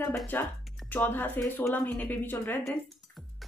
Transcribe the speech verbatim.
बच्चा चौदह से सोलह महीने पे भी चल रहा है, देन